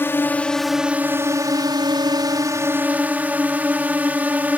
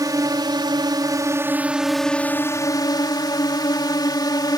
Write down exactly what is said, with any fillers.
(no speech)